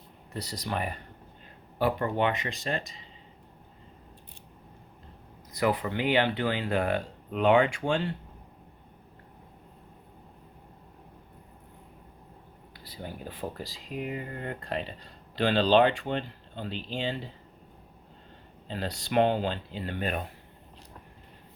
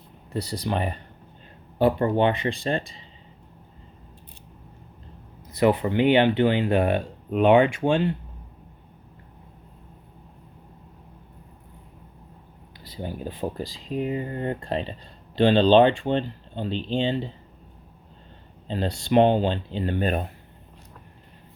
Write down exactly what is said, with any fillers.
This is my upper washer set. So for me, I'm doing the large one. Let's see if I can get a focus here. Kind of doing the large one on the end and the small one in the middle.